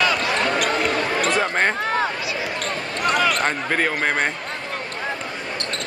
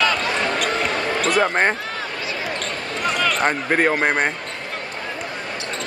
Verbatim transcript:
What's up, man? I'm video man, man.